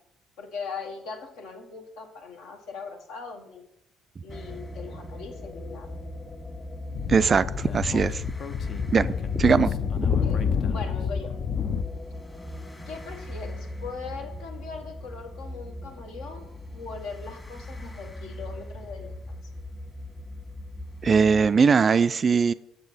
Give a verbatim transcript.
porque hay gatos que no les gusta para nada ser abrazados, ni, ni que los acaricien, ni nada. Exacto, así es. Bien, sigamos. Bueno, vengo yo. ¿Qué prefieres? ¿Poder cambiar de color como un camaleón o oler las cosas desde kilómetros de distancia? Eh, mira, ahí sí